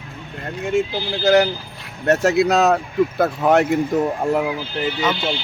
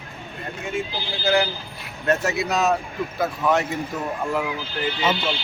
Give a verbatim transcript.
van গাড়ি তো মনে করেন বেচা কিনা টুকটাক হয়, কিন্তু আল্লাহর রহমতে